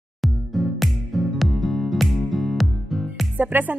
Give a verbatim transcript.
Se presentó